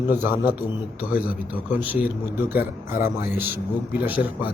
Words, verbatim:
জান্নাত উন্মুক্ত হয়ে যাবে, তখন সে এর মধ্যকার আরামায়েশ ভোগ বিলাসের